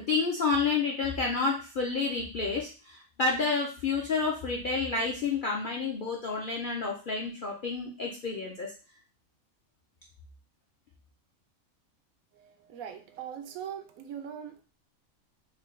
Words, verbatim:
Things online retail cannot fully replace, but the future of retail lies in combining both online and offline shopping experiences. Right. Also, you know,